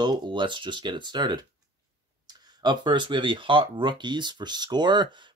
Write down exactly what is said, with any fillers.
So let's just get it started. Up first, we have the Hot Rookies for Score.